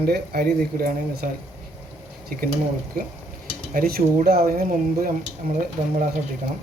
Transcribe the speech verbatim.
രണ്ട് അരി ഇതിക്കിടുകയാണെന്ന് മസാല ചിക്കൻ്റെ മുകൾക്ക് അരി ചൂടാവുന്നതിന് മുമ്പ് നമ്മൾ ദമ്മിടാൻ ശ്രദ്ധിക്കണം.